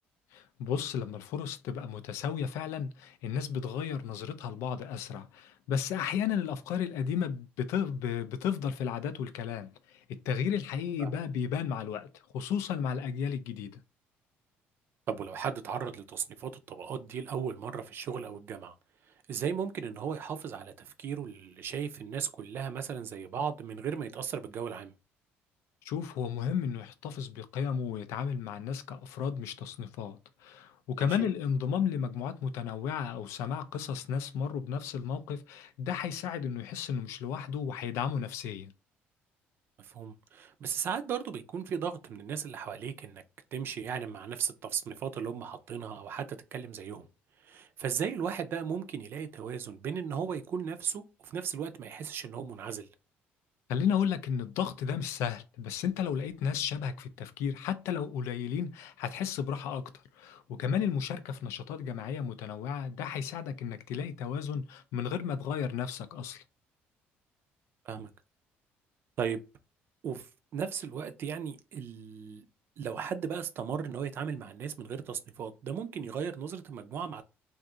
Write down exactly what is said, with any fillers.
بُص، لمّا الفرص تبقى متساوية فعلًا، الناس بتغيّر نظرتها لبعض أسرع، بس أحيانًا الأفكار القديمة بت ب بتفضل في العادات والكلام. التغيير الحقيقي بقى بيبان مع الوقت، خصوصًا مع الأجيال الجديدة. طب ولو حد اتعرض لتصنيفات الطبقات دي لأول مرة في الشغل أو الجامعة، إزاي ممكن إن هو يحافظ على تفكيره اللي شايف الناس كلها مثلا زي بعض من غير ما يتأثر بالجو العام؟ شوف، هو مهم إنه يحتفظ بقيمه ويتعامل مع الناس كأفراد مش تصنيفات، وكمان ماشي. الانضمام لمجموعات متنوعة أو سماع قصص ناس مرّوا بنفس الموقف، ده هيساعد إنه يحس إنه مش لوحده وهيدعمه نفسيًا. مفهوم. بس ساعات برضه بيكون في ضغط من الناس اللي حواليك إنك تمشي يعني مع نفس التصنيفات اللي هم حاطينها أو حتى تتكلم زيهم، فإزاي الواحد بقى ممكن يلاقي توازن بين إن هو يكون نفسه وفي نفس الوقت ما يحسش إن هو منعزل؟ خلّيني أقول لك إن الضغط ده مش سهل، بس أنت لو لقيت ناس شبهك في التفكير حتى لو قليلين هتحس براحة أكتر، وكمان المشاركة في نشاطات جماعية متنوعة ده هيساعدك إنك تلاقي توازن من غير ما تغيّر نفسك أصلًا. فاهمك. طيب، وفي نفس الوقت يعني ال لو حد بقى استمر إن هو يتعامل مع الناس من غير تصنيفات، ده ممكن يغيّر نظرة المجموعة مع